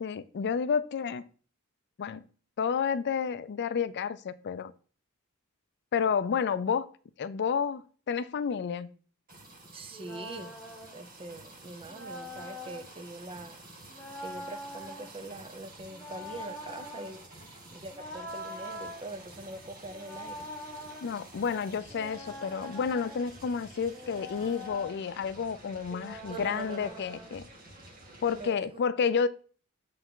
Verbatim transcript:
Sí, yo digo que, bueno, todo es de, de arriesgarse, pero, pero bueno, vos, eh, vos tenés familia. Sí, este, mi mami, sabes que, que yo la, que yo prácticamente soy la, la que está allí en la casa y, y que reporta el dinero y todo, entonces no me puedo quedar en el aire. No, bueno, yo sé eso, pero bueno, no tenés como decir que hijo y algo como más No, no, no, grande no. que, que, porque, Ve, porque yo